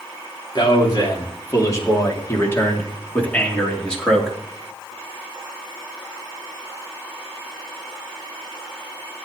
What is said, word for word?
"Go then, foolish boy," he returned, with anger in his croak.